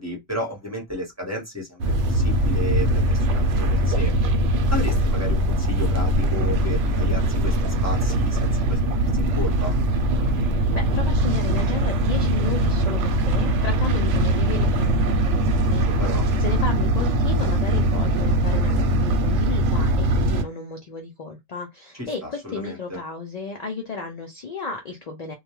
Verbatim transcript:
Sì, però ovviamente le scadenze è sempre possibile prendersi un attimo per sé. Avresti magari un consiglio pratico per ritagliarsi questi spazi senza poi sentirsi in colpa? Beh, prova a segnare in agenda dieci minuti solo per te, trattando di condividere con Ci farò. Se ne parli col sito, magari può diventare un'abitudine condivisa e quindi non un motivo di colpa. Ci E sta queste assolutamente. micropause aiuteranno sia il tuo benessere